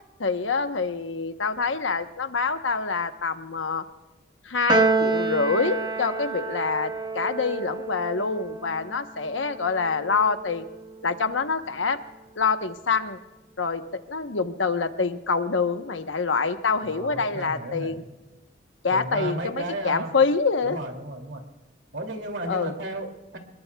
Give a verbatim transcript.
Thì á, thì tao thấy là nó báo tao là tầm uh, hai triệu rưỡi cho cái việc là cả đi lẫn về luôn, và nó sẽ gọi là lo tiền, là trong đó nó cả lo tiền xăng, rồi nó dùng từ là tiền cầu đường mày đại loại, tao hiểu ở đây là tiền trả tiền cho mấy cái trạm phí. Đúng rồi, đúng rồi, đúng rồi. Ủa nhưng nhưng mà, nhưng ừ. mà theo